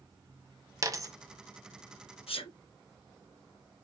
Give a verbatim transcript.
(no speech)